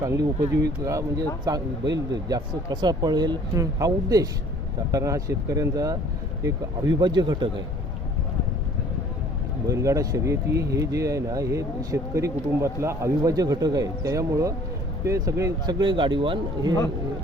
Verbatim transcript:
चांगली उपजीविका म्हणजे बैल जास्त कसा पळेल हा उद्देश सातारा हा शेतकऱ्यांचा एक अविभाज्य घटक आहे. बैलगाडा शर्यती हे जे आहे ना हे शेतकरी कुटुंबातला अविभाज्य घटक आहे. त्यामुळं ते सगळे सगळे गाडीवान हे